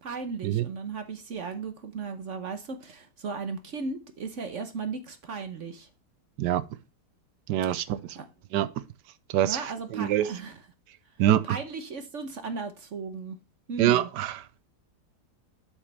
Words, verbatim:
peinlich. Mhm. Und dann habe ich sie angeguckt und habe gesagt, weißt du, so einem Kind ist ja erstmal nichts peinlich. Ja, ja, stimmt. Ja, du hast ja, also pein recht. Ja. Peinlich ist uns anerzogen. Hm. Ja.